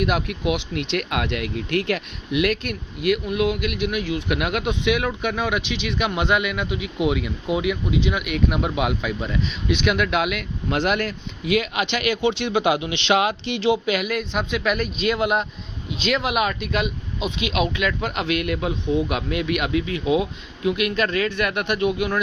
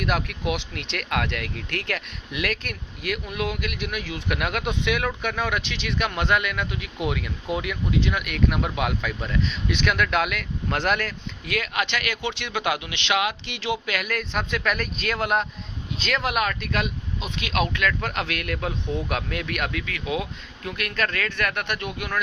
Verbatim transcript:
आपकी कॉस्ट नीचे आ जाएगी, ठीक है। लेकिन ये उन लोगों के लिए जिन्होंने यूज़ करना अगर तो सेल आउट करना और अच्छी चीज़ का मज़ा लेना तो जी कोरियन कोरियन ओरिजिनल एक नंबर बाल फाइबर है, इसके अंदर डालें मज़ा लें। ये अच्छा एक और चीज़ बता दूँ, निशात की जो पहले सबसे पहले ये वाला ये वाला आर्टिकल उसकी आउटलेट पर अवेलेबल होगा, मे बी अभी भी हो, क्योंकि इनका रेट ज़्यादा था जो कि उन्होंने